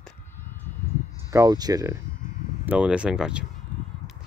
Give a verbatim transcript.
Ca o cerere. De unde să încarcem?